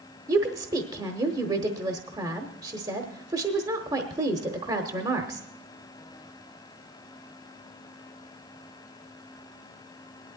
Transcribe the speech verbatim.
"You can speak, can you, you ridiculous crab?" she said, for she was not quite pleased at the crab's remarks.